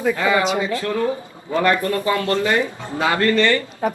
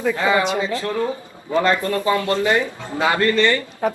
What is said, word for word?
দেখতে পাচ্ছেন, অনেক সরু, গলায় কোনো কম্বল নেই, নাভি নেই।